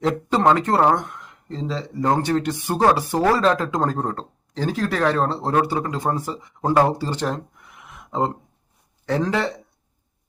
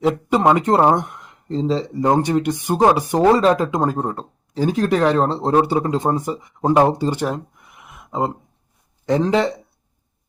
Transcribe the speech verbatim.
എട്ട് മണിക്കൂറാണ് ഇതിന്റെ ലോങ്ജിവിറ്റി. സുഖമായിട്ട് സോളിഡ് ആയിട്ട് എട്ട് മണിക്കൂർ കിട്ടും. എനിക്ക് കിട്ടിയ കാര്യമാണ്. ഓരോരുത്തർക്കും ഡിഫറൻസ് ഉണ്ടാവും തീർച്ചയായും. അപ്പം എൻ്റെ